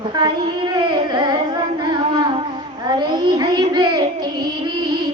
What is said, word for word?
खाई रे गगनमा, अरे है बेटी